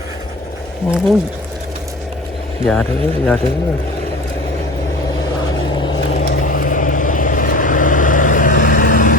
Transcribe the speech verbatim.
โอ้ยอย่าเถอะอย่าเถอะ